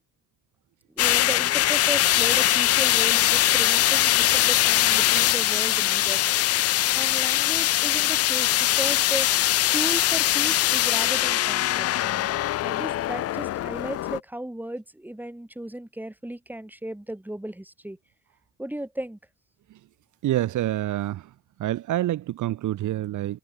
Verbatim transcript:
You know, the interpreters played a crucial role in this preventing misunderstanding between the world leaders. And language is in the case because the tool for peace is rather than conflict. Uh, this that just highlights like how words, even chosen carefully, can shape the global history. What do you think? Yes, uh, I I like to conclude here. Like